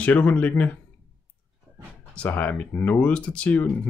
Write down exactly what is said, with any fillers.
cellohund liggende. Så har jeg mit nodestativ,